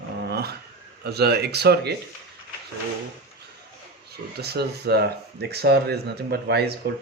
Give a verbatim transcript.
uh, the X O R gate. So so this is uh, X O R is nothing but Y is equal